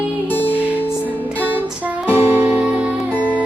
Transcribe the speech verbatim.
สั่นทางใจ